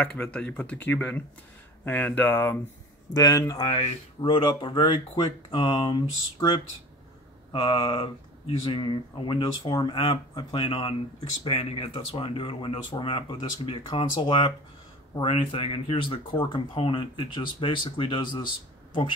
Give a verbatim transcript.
back of it that you put the cube in. And um, then I wrote up a very quick um, script uh, using a Windows Form app. I plan on expanding it. That's why I'm doing a Windows Form app, but this can be a console app or anything. And here's the core component. It just basically does this